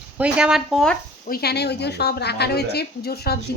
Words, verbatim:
হয়ে যাওয়ার পর ওইখানে ওই যে সব রাখা রয়েছে পুজোর সব